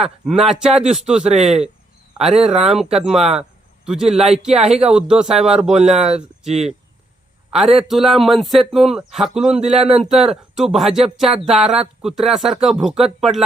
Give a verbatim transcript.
नाचा दिसतोस रे. अरे राम कदमा, तुझी लायकी आहे का उद्धव साहेबांवर बोलण्याची? अरे तुला मनसेतून हाकलून दिल्यानंतर तू भाजपच्या दारात कुत्र्यासारखं भुकत पडला.